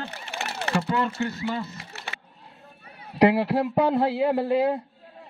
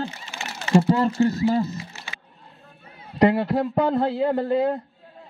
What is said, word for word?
Kapor Christmas. Tenga kempan hai M L A